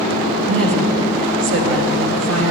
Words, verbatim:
Nie znam.